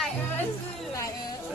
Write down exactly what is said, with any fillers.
เออ